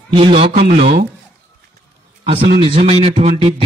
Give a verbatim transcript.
ఈ లోకంలో అసలు నిజమైనటువంటి